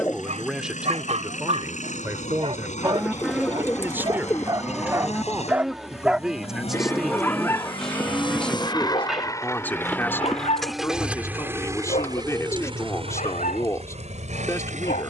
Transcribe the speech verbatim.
and the ranch attempts of defining by forms and imperfect infinite spirit, the Father who pervades and sustains the universe, reaching forth onto the castle, throwing his company was soon within its strong stone walls. Best reader,